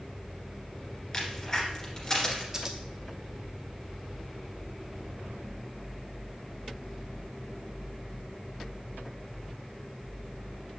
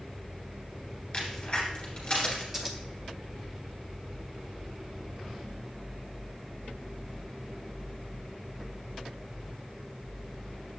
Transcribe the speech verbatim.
(no speech)